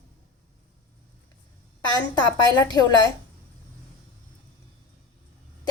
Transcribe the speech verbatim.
Pan तापायला ठेवलाय.